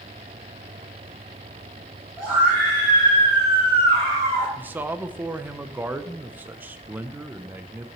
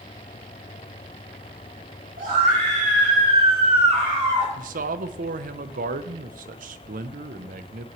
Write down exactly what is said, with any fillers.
He saw before him a garden of such splendor and magnificence